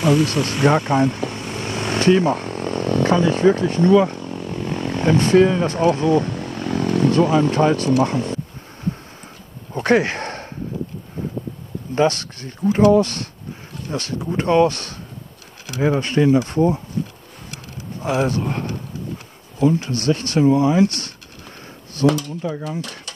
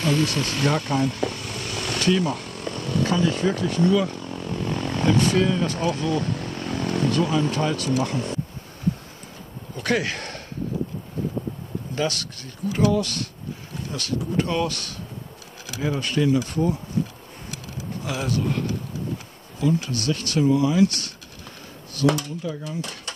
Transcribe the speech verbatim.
Also ist das gar kein Thema. Kann ich wirklich nur empfehlen, das auch so in so einem Teil zu machen. Okay, das sieht gut aus, das sieht gut aus, die Räder stehen davor. Also, und sechzehn Uhr eins, Sonnenuntergang.